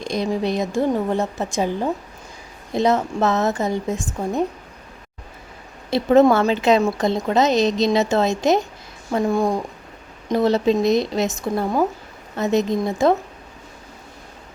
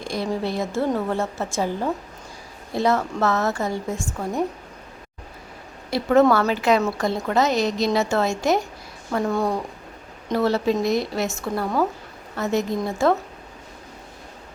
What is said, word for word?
ఏమి వేయొద్దు నువ్వుల పచ్చడిలో. ఇలా బాగా కలిపేసుకొని ఇప్పుడు మామిడికాయ ముక్కల్ని కూడా ఏ గిన్నెతో అయితే మనము నువ్వుల పిండి వేసుకున్నామో అదే గిన్నెతో